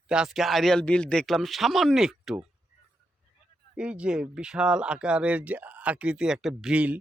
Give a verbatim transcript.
তো আজকে আড়িয়াল বিল দেখলাম সামান্য একটু, এই যে বিশাল আকারের যে আকৃতির একটা বিল,